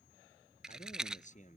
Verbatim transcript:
I don't want to see him